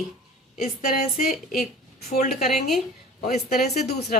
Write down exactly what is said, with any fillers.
इस तरह से एक फोल्ड करेंगे और इस तरह से दूसरा